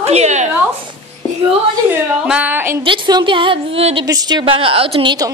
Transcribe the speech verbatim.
Ja, maar in dit filmpje hebben we de bestuurbare auto niet.